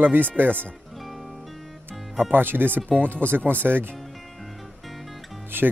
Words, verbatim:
pela via expressa. A partir desse ponto você consegue